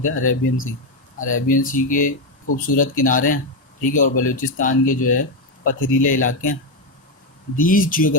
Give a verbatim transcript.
Arabian सी Arabian सी के खूबसूरत किनारे हैं, ठीक है, और बलूचिस्तान के जो है पथरीले इलाके हैं। दीज